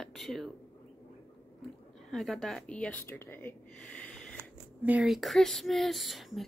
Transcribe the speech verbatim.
too. I got that yesterday. Merry Christmas.